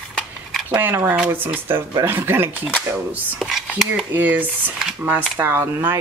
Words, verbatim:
playing around with some stuff, but I'm gonna keep those. Here is my style night